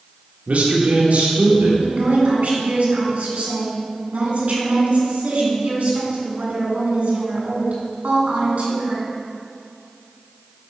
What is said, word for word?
Mister Dan stood there. Knowing how she hears the officer say, "That is a tremendous decision, irrespective of whether a woman is young or old. All honor to her."